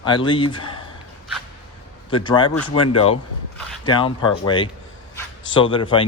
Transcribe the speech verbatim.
I leave the driver's window down part way so that if I